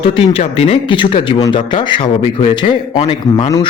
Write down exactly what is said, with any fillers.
গত তিন চার দিনে কিছুটা জীবনযাত্রা স্বাভাবিক হয়েছে। অনেক মানুষ